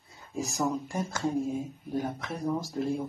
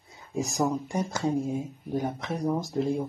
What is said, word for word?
et sont imprégnés de la présence de Léopold.